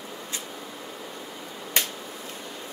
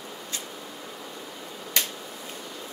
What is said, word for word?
(no speech)